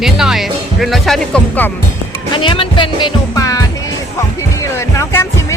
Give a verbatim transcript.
นิดหน่อยเป็นรสชาติที่กลมกล่อมอันนี้มันเป็นเมนูปลาที่ของที่นี่เลยน้องแก้มชิมไหม